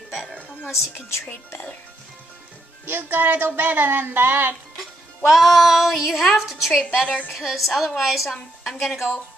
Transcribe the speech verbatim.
better. Unless you can trade better. You gotta do better than that. Well, you have to trade better, because otherwise I'm I'm gonna go